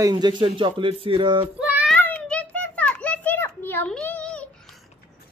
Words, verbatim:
Injection chocolate syrup. Wow, injection chocolate syrup, yummy.